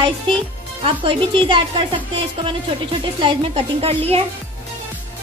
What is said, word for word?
Slice थी, आप कोई भी चीज़ ऐड कर सकते हैं। इसको मैंने छोटे छोटे स्लाइस में कटिंग कर ली है।